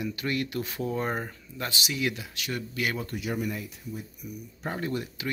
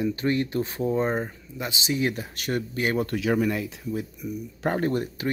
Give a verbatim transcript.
In three to four, that seed should be able to germinate with probably with three